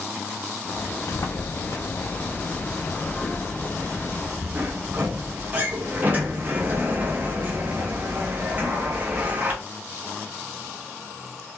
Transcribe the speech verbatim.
(no speech)